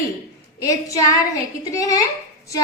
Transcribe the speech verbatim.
ये चार है, कितने हैं?